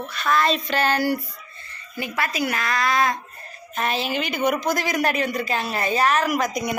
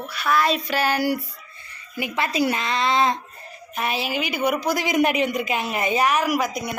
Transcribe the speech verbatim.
Hi friends, இன்றைக்கி பார்த்தீங்கன்னா எங்கள் வீட்டுக்கு ஒரு புது விருந்தாடி வந்திருக்காங்க. யாருன்னு பார்த்தீங்கன்னா